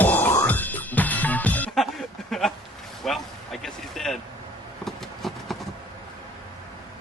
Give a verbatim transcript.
Well, I guess he's dead.